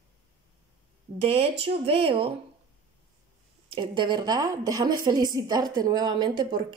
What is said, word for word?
De hecho, veo, de verdad, déjame felicitarte nuevamente porque